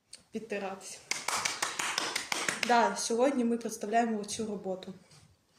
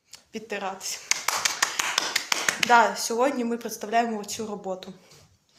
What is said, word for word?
відтиратися. Да, сьогодні ми представляємо цю роботу.